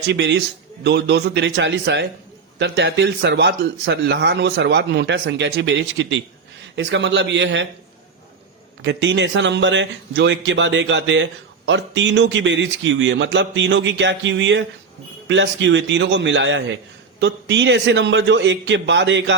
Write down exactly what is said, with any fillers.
ची बेरीज दो दोनशे त्रेचाळीस आहे, तर त्यातील सर्वात लहान व सर्वात मोठ्या संख्याची बेरीज किती? इसका मतलब ये है कि तीन ऐसा नंबर है जो एक के बाद एक आते हैं और तीनों की बेरीज की हुई है, मतलब तीनों की क्या की हुई है, प्लस की हुई है, तीनों को मिलाया है। तो तीन ऐसे नंबर जो एक के बाद एक